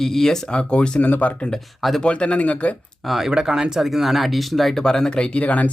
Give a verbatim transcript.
E E S കോഴ്സിനെന്ന് പറഞ്ഞിട്ടുണ്ട്. അതുപോലെ തന്നെ നിങ്ങൾക്ക് ഇവിടെ കാണാൻ സാധിക്കുന്നതാണ് അഡീഷണൽ ആയിട്ട് പറയുന്ന ക്രൈറ്റീരിയ കാണാൻ